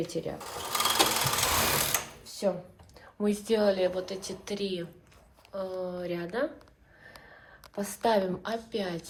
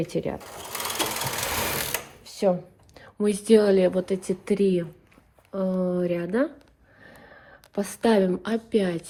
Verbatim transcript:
Третий ряд. Все. Мы сделали вот эти три э, ряда. Поставим опять